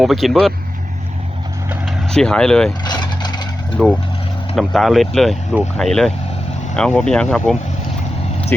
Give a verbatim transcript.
ไปกินเบิดชี้หายเลยลูกน้ำตาเล็ดเลยลูกไห้เลยเอาผมเป็นยังครับผม